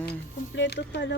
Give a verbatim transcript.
Kumpleto pala